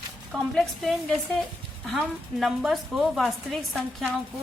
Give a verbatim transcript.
complex plane जैसे हम numbers को, वास्तविक संख्याओं को